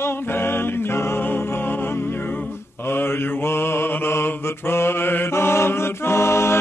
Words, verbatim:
Can count on you. Are you one of the tried, of the tried?